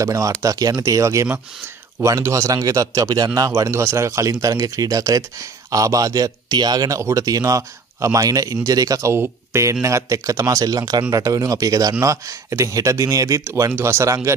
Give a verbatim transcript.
ලැබෙන වාර්තා කියන්නේ. ඒ වගේම වනිදු හසරංගගේ තත්ත්වය අපි දන්නා. වනිදු හසරංග කලින් තරඟේ ක්‍රීඩා කරෙත් ආබාධයක් තියාගෙන ඔහුට තියෙනවා මයිනර් ඉන්ජරි එකක්. ඔහු පේන්න එකත් එක්ක තමයි සෙල්ලම් කරන්න රට වෙනුවෙන් අපි ඒක දන්නවා. ඉතින් හෙට දිනේදීත් වනිදු හසරංග